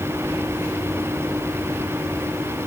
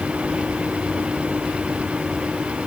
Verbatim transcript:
(no speech)